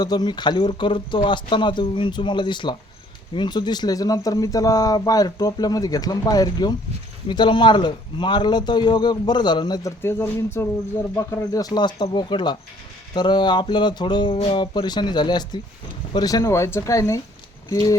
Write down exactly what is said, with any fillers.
तर मी खालीवर करत असताना तो विंचू मला दिसला. विंचू दिसल्याच्या नंतर मी त्याला बाहेर टोपल्यामध्ये घेतलं, बाहेर घेऊन मी त्याला मारलं मारलं तर योग योग बरं झालं. नाही तर ते जर विंचू जर बकरा दिसला असता बोकडला तर आपल्याला थोडं परेशानी झाली असती. परेशानी व्हायचं काय नाही की